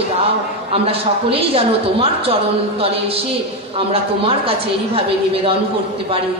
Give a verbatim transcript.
দাও, আমরা সকলেই যেন তোমার চরণ তলে এসে আমরা তোমার কাছে এইভাবে নিবেদন করতে পারি।